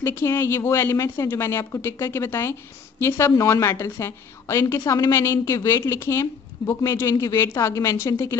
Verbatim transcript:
लिखे हैं ये वो एलिमेंट्स हैं जो मैंने आपको टिक करके बताएं, ये सब नॉन मेटल्स हैं और इनके सामने मैंने इनके वेट लिखे हैं। बुक में जो इनके वेट्स आगे मेंशन थे